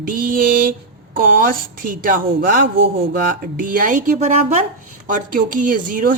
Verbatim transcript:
D A cos theta होगा वो होगा डी आई के बराबर, और क्योंकि ये जीरो